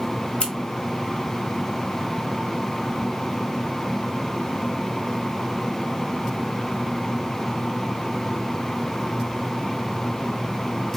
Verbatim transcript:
(no speech)